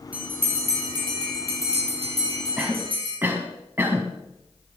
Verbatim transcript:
(no speech)